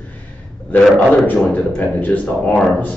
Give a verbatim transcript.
There are other jointed appendages, the arms,